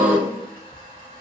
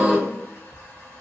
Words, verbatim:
(no speech)